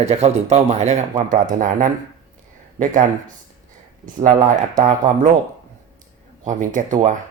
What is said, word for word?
จะเข้าถึงเป้าหมายและความปรารถนานั้นด้วยการละลายอัตตาความโลภความเห็นแก่ตัว